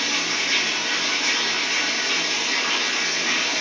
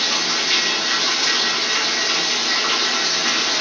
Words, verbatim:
(no speech)